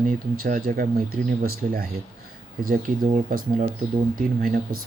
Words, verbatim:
आणि तुमच्या ज्या काही मैत्रिणी बसलेल्या आहेत, हे ज्या की जवळपास मला वाटतं दोन तीन महिन्यापासून